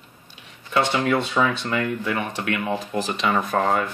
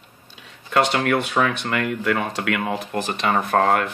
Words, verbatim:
Custom yield strengths made, they don't have to be in multiples of ten or five.